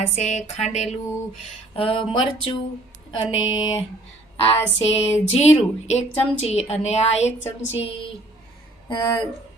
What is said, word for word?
છે ખાંડેલું મરચું અને આ છે જીરું એક ચમચી અને આ એક ચમચી